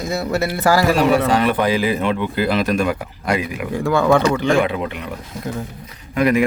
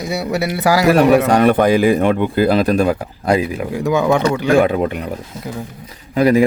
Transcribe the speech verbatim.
ഇത് പിന്നെ സാധനങ്ങൾ നമ്മൾ സാധനങ്ങൾ ഫയൽ നോട്ട്ബുക്ക് അങ്ങനത്തെ എന്തും വെക്കാം ആ രീതിയിലുള്ള ഇത് വാട്ടർ ബോട്ടിൽ വാട്ടർ ബോട്ടിലിനുള്ളത് നമുക്ക് എന്തെങ്കിലും